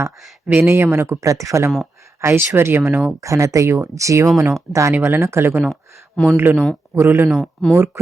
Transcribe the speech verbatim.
వినయమునకు ప్రతిఫలము, ఐశ్వర్యమును ఘనతయు జీవమును దాని వలన కలుగును. ముండ్లును ఉరులును మూర్ఖు